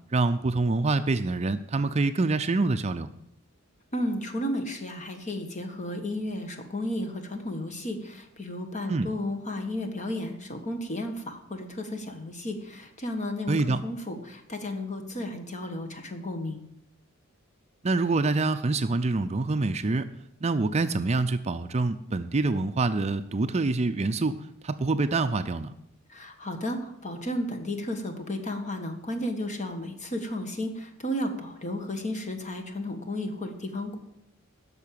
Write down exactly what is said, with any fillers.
让不同文化背景的人，他们可以更加深入的交流。嗯，除了美食呀，还可以结合音乐、手工艺和传统游戏，比如办多嗯，文化音乐表演、手工体验坊或者特色小游戏，这样呢内容更可以的。丰富，大家能够自然交流，产生共鸣。那如果大家很喜欢这种融合美食，那我该怎么样去保证本地的文化的独特一些元素，它不会被淡化掉呢？好的，保证本地特色不被淡化呢，关键就是要每次创新都要保留核心食材、传统工艺或者地方